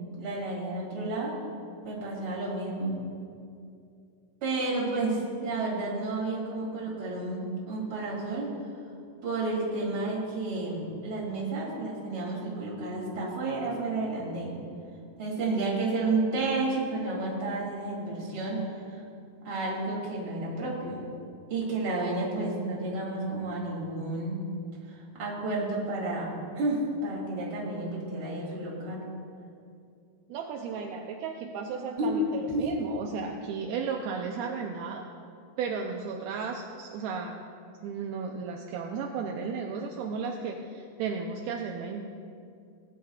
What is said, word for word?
la haría al otro lado, me pasaba lo mismo. Pero pues la verdad no había como colocar un, un parasol por el tema de que las mesas las teníamos que colocar hasta afuera, fuera del andén. Entonces tendría que ser un techo, pero no aguantaba hacer esa inversión a algo que no era propio. Y que la dueña pues no llegamos como a ningún acuerdo para, para que ella también invirtiera ahí en su local. No, pues imagínate que aquí pasó exactamente lo mismo. O sea, aquí el local es arrendado, pero nosotras, o sea, no, las que vamos a poner el negocio somos las que tenemos que hacer la